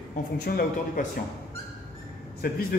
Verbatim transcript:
en fonction de la hauteur du patient. Cette vis de